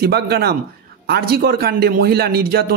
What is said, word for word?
তিবাগ্গা নাম। আরজিকর কাণ্ডে মহিলা নির্যাতন